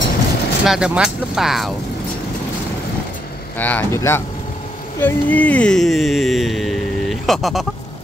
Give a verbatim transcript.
น่าจะมัดหรือเปล่าอ่าหยุดแล้วเฮ้ย